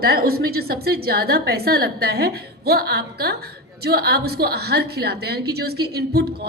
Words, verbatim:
उसमें जो सबसे ज़्यादा पैसा लगता है वो आपका जो आप उसको आहार खिलाते हैं, यानी कि जो उसकी इनपुट